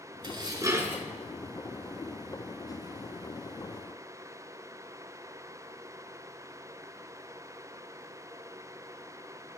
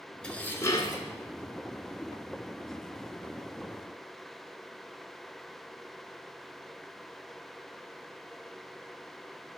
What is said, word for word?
(no speech)